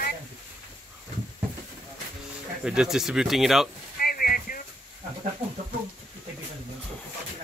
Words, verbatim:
We're just distributing it out.